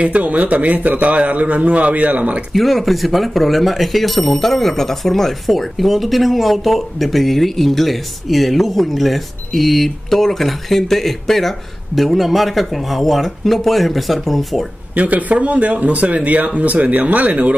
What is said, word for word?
en este momento también se trataba de darle una nueva vida a la marca. Y uno de los principales problemas es que ellos se montaron en la plataforma de Ford. Y cuando tú tienes un auto de pedigrí inglés y de lujo inglés y todo lo que la gente espera de una marca como Jaguar, no puedes empezar por un Ford. Y aunque el Ford Mondeo no se vendía, no se vendía mal en Europa,